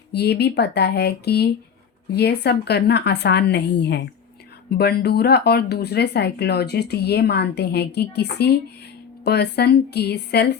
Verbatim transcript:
ये भी पता है कि ये सब करना आसान नहीं है। बंडूरा और दूसरे साइकोलॉजिस्ट ये मानते हैं कि किसी पर्सन की सेल्फ